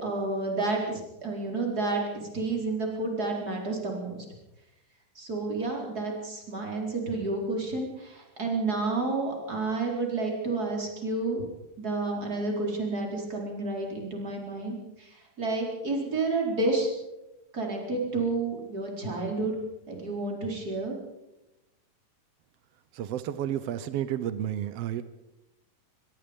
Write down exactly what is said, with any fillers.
uh, that is, uh, you know that stays in the food that matters the most. So yeah, that's my answer to your question. And now I would like to ask you the another question that is coming right into my mind. Like, is there a dish connected to your childhood that you want to share? So first of all, you fascinated with my uh,